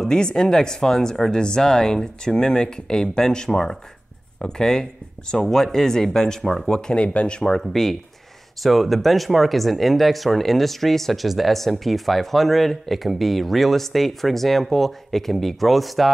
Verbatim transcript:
These index funds are designed to mimic a benchmark, okay? So what is a benchmark? What can a benchmark be? So the benchmark is an index or an industry such as the S and P five hundred. It can be real estate, for example. It can be growth stock.